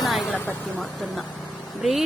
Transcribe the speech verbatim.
நாய்களை பற்றி மட்டும்தான்.